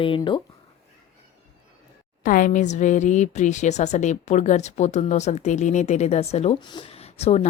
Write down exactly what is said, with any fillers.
పోయిండు. Time is very precious, అసలు ఎప్పుడు గడిచిపోతుందో అసలు తెలియనే తెలియదు అసలు. సో